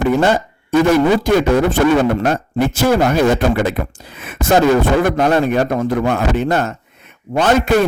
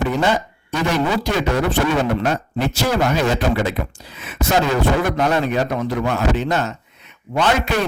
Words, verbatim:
அப்படின்னா இதை நூற்றி எட்டு தடவை சொல்லி வந்தோம்னா நிச்சயமாக ஏற்றம் கிடைக்கும். சார் இது சொல்கிறதுனால எனக்கு ஏற்றம் வந்துடுமா அப்படின்னா, வாழ்க்கை